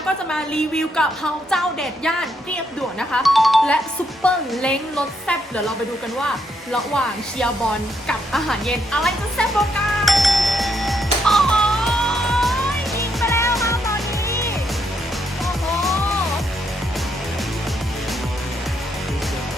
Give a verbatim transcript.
ก็จะมารีวิวกะเพราเจ้าเด็ดย่านเรียบด่วนนะคะและซุปเปอร์เล้งรสแซ่บเดี๋ยวเราไปดูกันว่าระหว่างเชียร์บอลกับอาหารเย็นอะไรจะแซ่บกว่ากันโอ้โหยิงไปแล้วค่ะตอนนี้โอ้โห